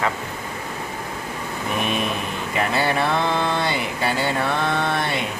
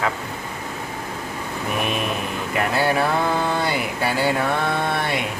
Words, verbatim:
ครับนี่กาเนอร์น้อยกาเนอร์น้อย